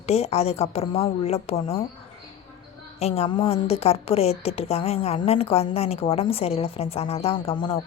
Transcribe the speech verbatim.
பண்ணிவிட்டு அதுக்கப்புறமா உள்ளே போனோம். எங்கள் அம்மா வந்து கற்பூரம் ஏற்றிட்டுருக்காங்க. எங்கள் அண்ணனுக்கு வந்து அன்றைக்கி உடம்பு சரியில்லை ஃப்ரெண்ட்ஸ், அதனால தான் அவங்க கம்முன்னு